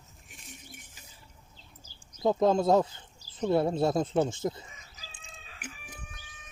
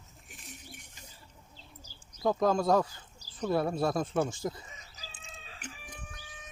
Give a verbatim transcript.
Toprağımızı hafif sulayalım. Zaten sulamıştık.